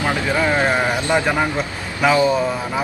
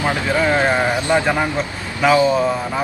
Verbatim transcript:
ಮಾಡಿದ್ದೀರಾ ಎಲ್ಲ ಜನಾಂಗ ನಾವು